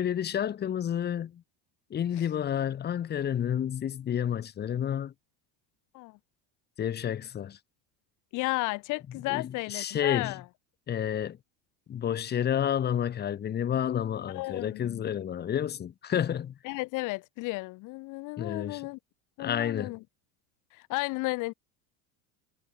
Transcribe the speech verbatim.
Söyledi şarkımızı. İndi bahar Ankara'nın sisli yamaçlarına. Ha. Zevşak Sar. Ya çok güzel söyledin Şey, ha. e, boş yere ağlama, kalbini bağlama Ankara Ha. kızlarına, biliyor musun? Evet evet biliyorum. Öyle bir şey. Aynen. Aynen aynen.